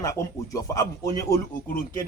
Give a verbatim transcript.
na-akpọ m Ojuofo, abụ m onye olu okoro nke